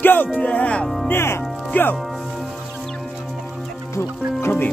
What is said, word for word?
Go to the house now. Go. Come here.